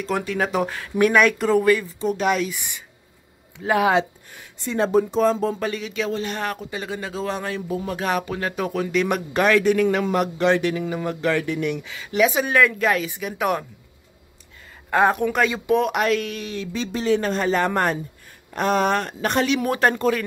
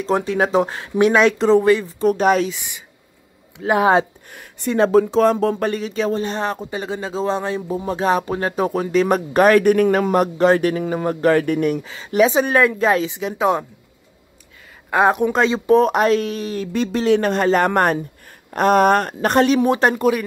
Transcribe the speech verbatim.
konti na to. Minicrowave ko guys. Lahat. Sinabon ko ang buong paligid kaya wala ako talaga nagawa ngayong buong maghapon na to kundi mag-gardening ng mag-gardening ng mag-gardening. Lesson learned guys. Ganito. Uh, kung kayo po ay bibili ng halaman, uh, nakalimutan ko rin